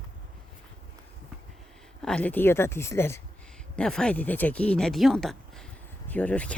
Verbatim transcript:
Ali diyor da dizler ne fayda edecek iğne diyorsun da yürürken.